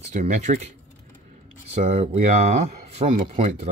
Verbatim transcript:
Let's do metric. So we are from the point that